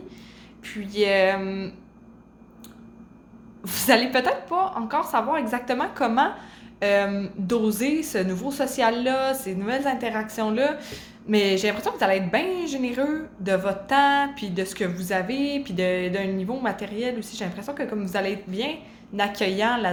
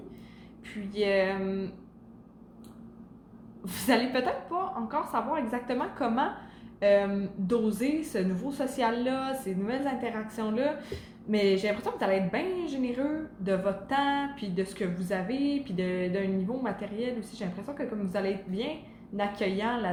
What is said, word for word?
Puis, euh, vous allez peut-être pas encore savoir exactement comment euh, doser ce nouveau social-là, ces nouvelles interactions-là, mais j'ai l'impression que vous allez être bien généreux de votre temps, puis de ce que vous avez, puis de, d'un niveau matériel aussi. J'ai l'impression que comme vous allez être bien accueillant là